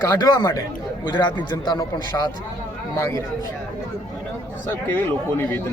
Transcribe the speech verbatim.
કાઢવા માટે ગુજરાતની જનતાનો પણ સાથ માંગી રહ્યું છે. સાહેબ, કેવી લોકોની વેદના